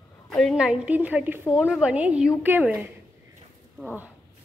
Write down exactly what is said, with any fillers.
और ये nineteen thirty four में बनी है यूके में।